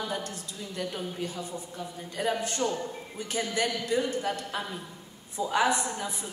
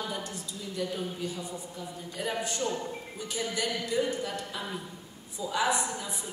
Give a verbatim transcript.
that is doing that on behalf of government. And I'm sure we can then build that army for us in Africa.